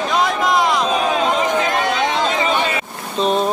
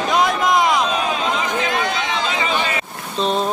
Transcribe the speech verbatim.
তো